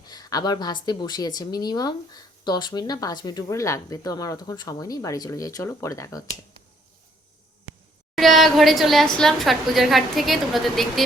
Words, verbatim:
আবার ভাজতে বসিয়েছে, মিনিমাম দশ মিনিট না পাঁচ মিনিট উপরে লাগবে। তো আমার অতক্ষণ সময় নেই, বাড়ি চলে যাই, চলো পরে দেখা হচ্ছে। ঘরে চলে আসলাম ছট পূজার ঘাট থেকে, তোমরা তো দেখতে